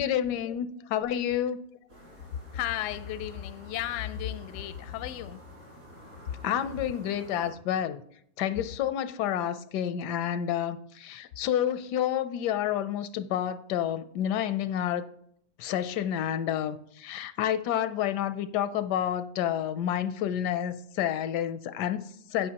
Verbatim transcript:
Good evening. How are you? Hi, good evening. Yeah, I'm doing great. How are you? I'm doing great as well. Thank you so much for asking. And uh, so here we are almost about uh, you know ending our session, and uh, I thought why not we talk about uh, mindfulness, silence, and self